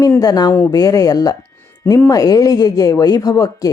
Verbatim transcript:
ನಿಮ್ಮಿಂದ ನಾವು ಬೇರೆಯಲ್ಲ. ನಿಮ್ಮ ಏಳಿಗೆಗೆ, ವೈಭವಕ್ಕೆ